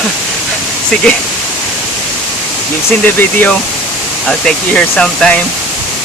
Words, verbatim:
Sige. You've seen the video. I'll take you here sometime.